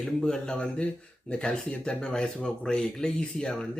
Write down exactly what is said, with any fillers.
எலும்புகளில் வந்து இந்த கல்சியத்தன்மை வயசு குறையில ஈஸியாக வந்து